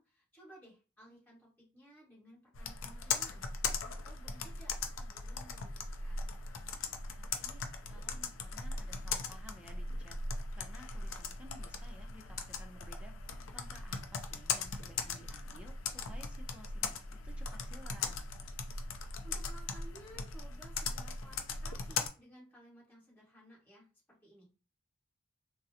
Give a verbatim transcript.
Coba deh alihkan topiknya dengan pertanyaan lain atau berbeda sebelum melanjutkan. Kalau misalnya ada salah paham ya di chat, karena tulisan kan bisa ya ditafsirkan berbeda. Langkah apa sih yang sebaiknya diambil supaya situasinya itu cepat jelas? Untuk langkahnya, coba segera klarifikasi dengan kalimat yang sederhana ya, seperti ini.